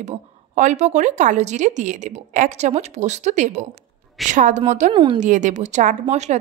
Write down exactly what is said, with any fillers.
দেব। অল্প করে কালো জিরে দিয়ে দেব। এক চামচ পোস্ত দেব। স্বাদ মতো নুন দিয়ে দেব। চাট মশলা